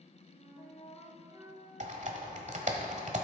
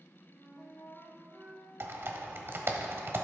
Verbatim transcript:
(no speech)